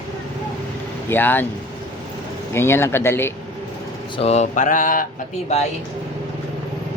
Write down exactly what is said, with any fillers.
Yan. Ganyan lang kadali. So, para matibay,